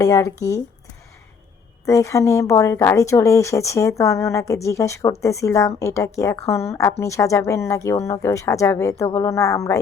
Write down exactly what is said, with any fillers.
আর কি। তো এখানে বরের গাড়ি চলে এসেছে, তো আমি ওনাকে জিজ্ঞাসা করতেছিলাম এটা কি এখন আপনি সাজাবেন নাকি অন্য কেউ সাজাবে, তো বলো না আমরাই